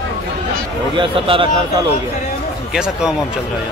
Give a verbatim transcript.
हो गया सत्रह अठारह साल हो गया। कैसा काम वाम चल रहा है?